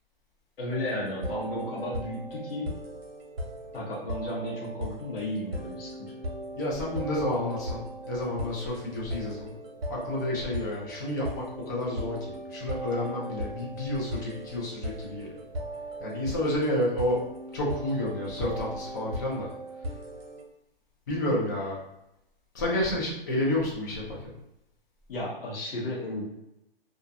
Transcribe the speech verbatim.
Öyle yani havlu o kadar büyüktü ki sakatlanacağım diye çok korktum da iyiyim yani, bir sıkıntı yok. Ya sen bunu ne zaman anlatsan, ne zaman böyle surf videosu izlesen, aklıma direkt şey geliyor yani, şunu yapmak o kadar zor ki, şunu öğrenmem bile bir, bir yıl sürecek, iki yıl sürecek gibi geliyor. Yani insan özeniyor, evet, o çok cool görünüyor, surf tahtası falan filan da. Bilmiyorum ya. Sen gerçekten hiç eğleniyor musun bu işi yaparken? Ya aşırı